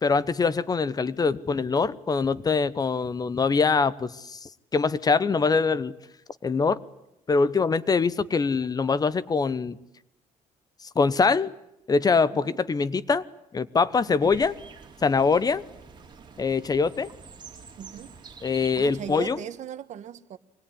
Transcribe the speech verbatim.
pero antes sí lo hacía con el caldito, con el nor, cuando no te, cuando no había, pues, qué más echarle, nomás era el, el nor, pero últimamente he visto que el, nomás lo hace con, con sal, le echa poquita pimentita, eh, papa, cebolla, zanahoria, eh, chayote, eh, el chayote, pollo. Eso no lo conozco.